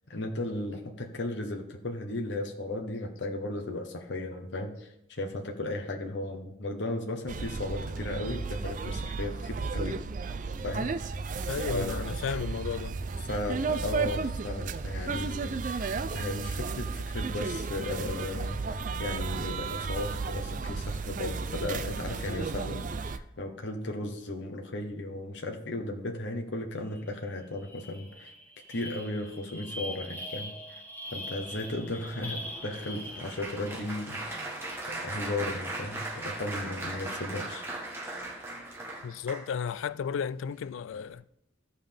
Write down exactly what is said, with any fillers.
ان انت ال- حتى الكالوريز اللي بتاكلها دي اللي هي السعرات دي محتاجة برضه تبقى صحية، يعني فاهم؟ مش هينفع تاكل أي حاجة، اللي هو ماكدونالدز مثلا فيه سعرات كتيرة قوي، فيها حاجات مش صحية كتير قوي، فاهم؟ معلش. ايوه انا فاهم الموضوع ده. ف هنا اه ف يعني خمسة سنتين هنا يا يعني فكرة فكرة بس آه، يعني سعرات خلاص في صحة بدأ يعني مثلا لو كلت رز وملوخية ومش عارف ايه ودبيتها، يعني كل الكلام ده في الآخر هيطلع لك مثلا كتير قوي خمسمية سعرة، يعني فاهم؟ فانت ازاي تقدر تدخل عشرة آلاف دي هزار، يعني فاهم؟ رقم ما يتصدقش. بالظبط، انا حتى برضه يعني انت ممكن آه،